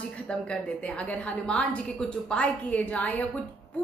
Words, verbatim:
जी खत्म कर देते हैं। अगर हनुमान जी के कुछ उपाय किए जाएं या कुछ